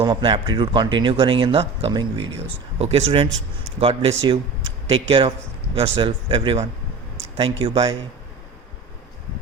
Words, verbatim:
हम अपना aptitude continue करेंगे in the coming videos. Okay students, God bless you, take care of yourself everyone. Thank you, bye.